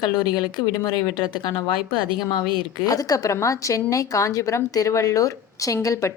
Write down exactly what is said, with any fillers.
கல்லூரிகளுக்கு விடுமுறை விடுறதுக்கான வாய்ப்பு அதிகமாகவே இருக்குது. அதுக்கப்புறமா சென்னை, காஞ்சிபுரம், திருவள்ளூர், செங்கல்பட்டு